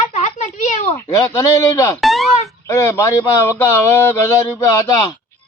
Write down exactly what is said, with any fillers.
હાથમાં વી આવ્યો. હે તને લઈ જા. અરે મારી પાસે વગા હવે હજાર રૂપિયા હતા.